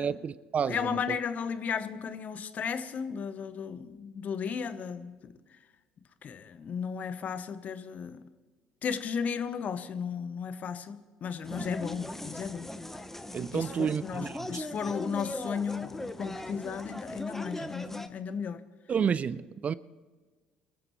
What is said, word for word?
É porque faz É uma um pouco. maneira de aliviares um bocadinho o stress do do do do dia, de de porque não é fácil teres, eh, teres que gerir um negócio, não não é fácil, mas mas é bom, mas é bom. E Então se tu, for se im- nós se for o nosso sonho concretizado, ainda ainda mais, ainda ainda melhor. então imagina, vamos